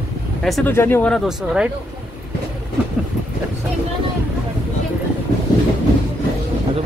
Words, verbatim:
ऐसे तो जर्नी होगा ना दोस्तों, राइट?